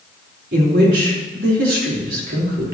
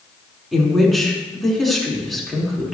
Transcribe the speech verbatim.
in which the history is concluded.